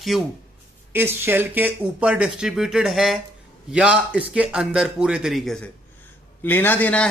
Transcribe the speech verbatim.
Q इस shell के ऊपर डिस्ट्रीब्यूटेड है या इसके अंदर पूरे तरीके से। लेना देना